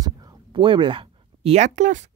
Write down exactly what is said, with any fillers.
Puebla y Atlas